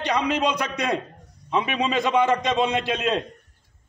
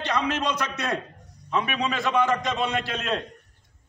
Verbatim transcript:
कि हम नहीं बोल सकते हैं, हम भी मुंह में ज़बान रखते हैं बोलने के लिए।